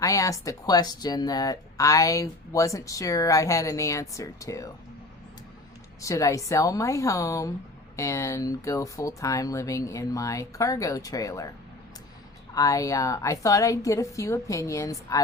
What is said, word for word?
I asked a question that I wasn't sure I had an answer to. Should I sell my home and go full-time living in my cargo trailer? I, uh, I thought I'd get a few opinions. I